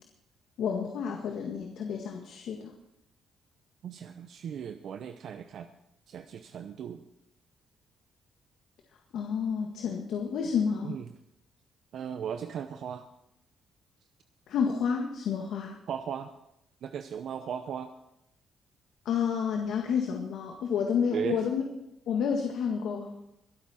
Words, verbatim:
文化，或者你特别想去的？我想去国内看一看，想去成都。哦，成都，为什么？嗯嗯、呃我要去看花花，看花？什么花？花花，那个熊猫花花。啊、你要看熊猫，我都没有，我都对，没，我没有去看过。